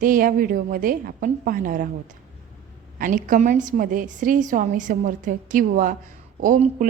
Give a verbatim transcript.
ते या व्हिडिओमध्ये आपण पाहणार आहोत. आणि कमेंट्समध्ये श्री स्वामी समर्थ किंवा ओम कुल